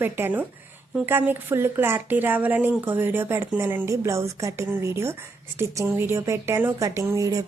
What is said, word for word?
పెట్టాను. ఇంకా మీకు ఫుల్ క్లారిటీ రావాలని ఇంకో వీడియో పెడుతున్నానండి. Blouse cutting video, stitching video పెట్టాను, కటింగ్ వీడియో